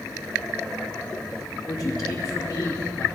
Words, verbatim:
Would you take for me?